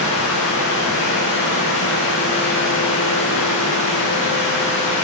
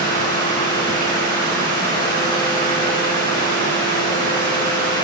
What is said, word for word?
(no speech)